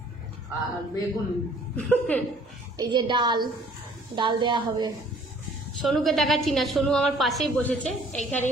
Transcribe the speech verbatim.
আর বেগুন এই যে ডাল ডাল দেওয়া হবে। সোনুকে দেখাচ্ছি না, সোনু আমার পাশেই বসেছে এইখানে।